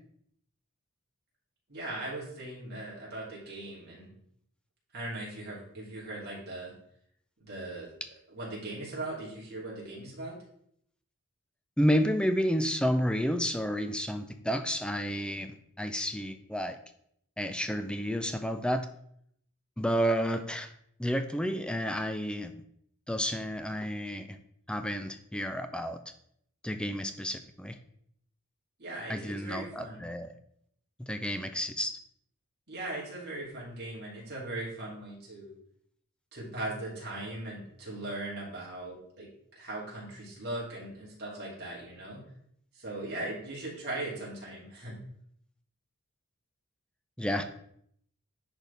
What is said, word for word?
Yeah, I was saying that about the game, and I don't know if you have if you heard like the the what the game is about. Did you hear what the game is about? Maybe maybe in some reels or in some TikToks, I I see like uh, short videos about that, but directly uh, I doesn't I haven't heard about the game specifically. Yeah, I it's it's didn't very know that fun. the the game exists. Yeah, it's a very fun game, and it's a very fun way to to pass the time and to learn about like how countries look and, and stuff like that, you know? So yeah, it, you should try it sometime. Yeah,